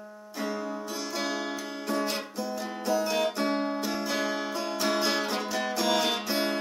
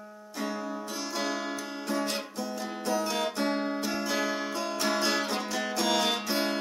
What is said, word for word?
(no speech)